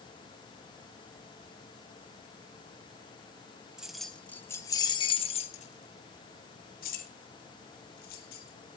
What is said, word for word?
(no speech)